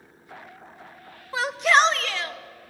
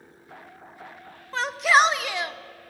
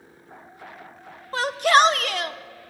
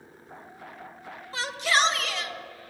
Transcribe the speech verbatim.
We'll kill you!